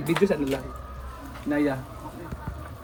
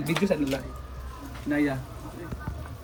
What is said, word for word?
Video sa ano lang. Naya.